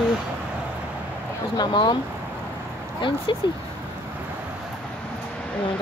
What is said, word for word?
There's my mom and Sissy. And